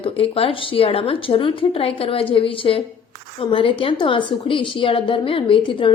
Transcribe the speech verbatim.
તો એકવાર શિયાળામાં જરૂરથી ટ્રાય કરવા જેવી છે. અમારે ત્યાં તો આ સુખડી શિયાળા દરમિયાન બે થી ત્રણ